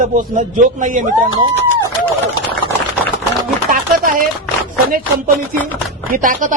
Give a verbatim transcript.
joke नाहीये मित्रांनो, ही ताकद आहे सनेट कंपनीची, ही ताकद